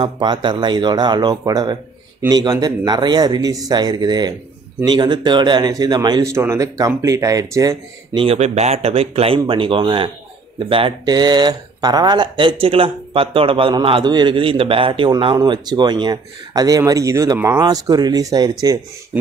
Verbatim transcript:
பார்த்துடலாம். இதோட அலோக்கோட இன்றைக்கி வந்து நிறையா ரிலீஸ் ஆகிருக்குது. இன்றைக்கி வந்து தேர்டு அனிவர்சரி இந்த மைல் ஸ்டோன் வந்து கம்ப்ளீட் ஆகிடுச்சு. நீங்கள் போய் பேட்டை போய் கிளைம் பண்ணிக்கோங்க. இந்த பேட்டு பரவாயில்ல வச்சுக்கலாம், பத்தோட பதினொன்று அதுவும் இருக்குது. இந்த பேட்டையும் ஒன்றா ஒன்று வச்சுக்கோங்க. அதே மாதிரி இதுவும் இந்த மாஸ்க்கும் ரிலீஸ் ஆகிடுச்சு.